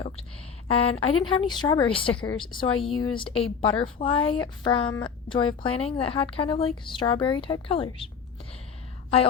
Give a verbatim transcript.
soaked. And I didn't have any strawberry stickers, so I used a butterfly from Joy of Planning that had kind of like strawberry type colors. I